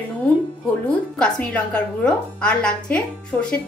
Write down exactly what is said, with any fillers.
নুন, হলুদ, কাশ্মীরি লঙ্কার গুঁড়ো আর লাগছে সর্ষের